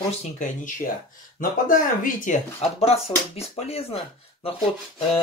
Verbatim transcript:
Простенькая ничья. Нападаем, видите, отбрасывать бесполезно. На ход... Э